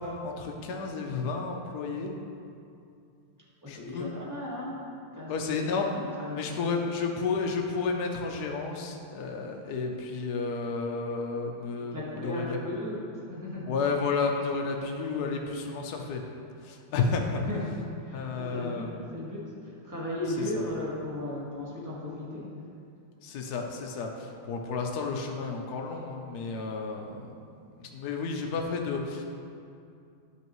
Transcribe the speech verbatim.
entre quinze et vingt employés. Ouais, c'est déjà pas mal, hein. Ouais, c'est énorme, mais je pourrais, je pourrais, je pourrais mettre en gérance euh, et puis euh, me, la me donner la pilule. Ouais, voilà, me donner la pilule ou aller plus souvent surfer. C'est le but, euh, c'est le but. Travailler c'est dur ça. euh, pour, euh, pour ensuite en profiter. C'est ça, c'est ça. Bon, pour l'instant, le chemin est encore long, hein, mais, euh, mais oui, j'ai pas fait de.